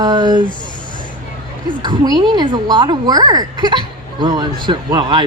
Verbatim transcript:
Because cleaning is a lot of work. Well, I'm sure. Well, I